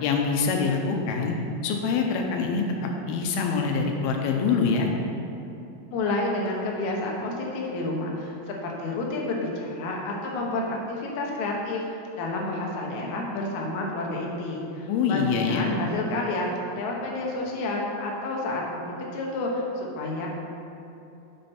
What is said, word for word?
Yang bisa dilakukan supaya gerakan ini tetap bisa mulai dari keluarga dulu ya. Mulai dengan kebiasaan positif di rumah, seperti rutin berbicara atau membuat aktivitas kreatif dalam bahasa daerah bersama keluarga inti. Oh iya ya. Bagikan hasil karya lewat media sosial atau saat momen kecil tuh supaya